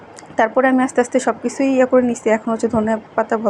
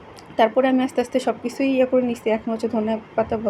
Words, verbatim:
তারপরে আমি আস্তে আস্তে সব কিছুই ইয়ে করে নিচ্ছি। এখন হচ্ছে ধনে পাতা